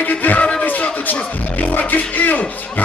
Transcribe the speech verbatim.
get down and they start to just, yo, I get ill.